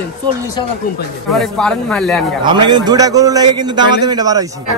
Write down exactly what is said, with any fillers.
চল্লিশ হাজার কোম্পানি। আমরা কিন্তু দুইটা গরু লাগে কিন্তু দাম দামি বাড়াইছি।